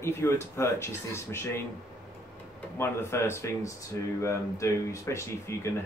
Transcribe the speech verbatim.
If you were to purchase this machine, one of the first things to um, do, especially if you're going to